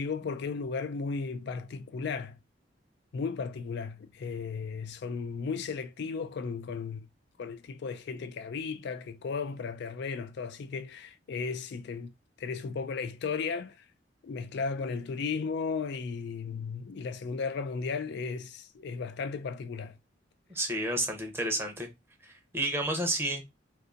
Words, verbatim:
Digo porque es un lugar muy particular, muy particular. Eh, son muy selectivos con, con- con el tipo de gente que habita, que compra terrenos, todo. Así que eh, si te interesa un poco la historia mezclada con el turismo y, y la Segunda Guerra Mundial, es, es bastante particular. Sí, bastante interesante. Y digamos así.